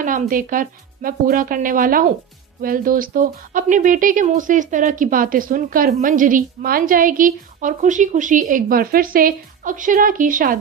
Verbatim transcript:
नाम देकर मैं पूरा करने वाला हूँ। वेल well, दोस्तों, अपने बेटे के मुंह से इस तरह की बातें सुनकर मंजरी मान जाएगी और खुशी खुशी एक बार फिर से अक्षरा की शादी